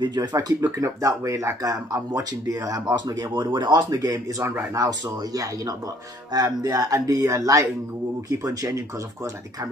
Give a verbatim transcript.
video. If I keep looking up that way, like um, I'm watching the um, Arsenal game, or the, well, the Arsenal game is on right now, so yeah, you know, but um, yeah, and the uh, lighting will, will keep on changing because of course like the camera